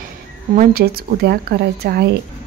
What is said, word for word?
म्हणजेच उद्या करायचं आहे.